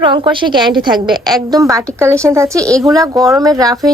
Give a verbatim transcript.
রং কষে গ্যারান্টি থাকবে। একদম বাটিক কালেকশন থাকছে, এগুলা গরমের রাফ